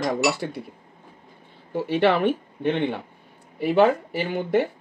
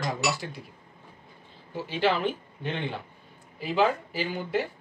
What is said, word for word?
হ্যাঁ লাস্টের দিকে। তো এটা আমি ঢেলে নিলাম। এইবার এর মধ্যে